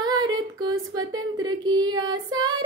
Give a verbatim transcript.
भारत को स्वतंत्र किया सारे